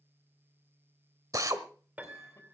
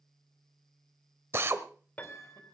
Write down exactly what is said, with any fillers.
(no speech)